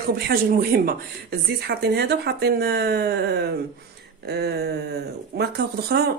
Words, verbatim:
ندخل بالحاجه المهمه. الزيت حاطين هذا وحاطين آه آه ماركه اخرى